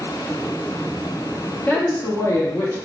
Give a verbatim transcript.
That is the way in which